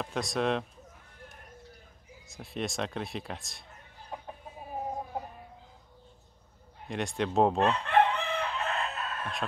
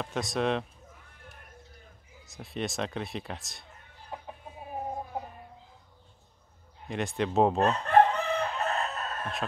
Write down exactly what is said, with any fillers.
să, să fie sacrificați. El este Bobo. Așa